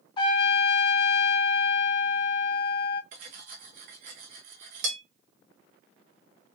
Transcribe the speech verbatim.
(no speech)